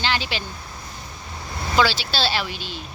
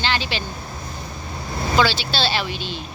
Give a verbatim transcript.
หน้าที่เป็นโปรเจคเตอร์ แอล อี ดี